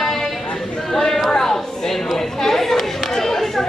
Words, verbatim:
Whatever else. Okay.